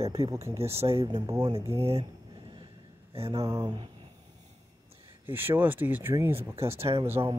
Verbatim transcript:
that people can get saved and born again. And um, he shows us these dreams because time is almost